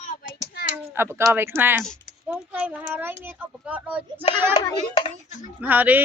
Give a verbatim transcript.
ឧបករណ៍វៃខ្លាំងវងcây mà hao đấy miên ốp bờ đôi chứ mà hao đi